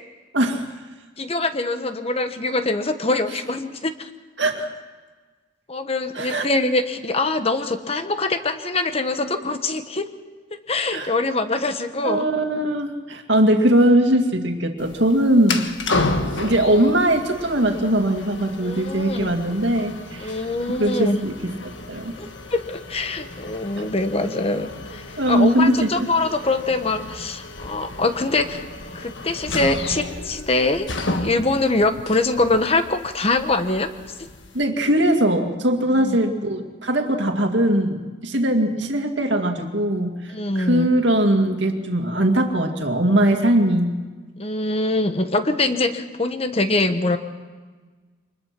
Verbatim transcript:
비교가 되면서 누구랑 비교가 되면서 더 열받는데. 어 그럼 그냥 그냥 이게 이게 '아 너무 좋다. 행복하겠다.' 생각이 들면서도 굳이 열이 받아 가지고 아. 아 근데 그러실 수도 있겠다. 저는 이제 엄마에 초점을 맞춰서 많이 봐 가지고 되게 재밌게 봤는데 그러실 수 있겠어요. 어 네 맞아요. 아 엄마에 초점 벌어도 그럴 때 막 어 어 근데 그때 시세 시 시대에 일본으로 유학 보내준 거면 할 거 다 한 거 아니에요? 네 그래서 저도 사실 뭐 받을 거 다 받은 시대 시대라 가지고 음. 그런 게 좀 안타까웠죠, 엄마의 삶이. 음. 아 근데 인제 본인은 되게 뭐랄